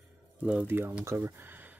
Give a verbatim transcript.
Love the album cover.